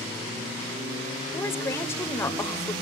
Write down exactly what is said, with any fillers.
Or his grandchildren are awful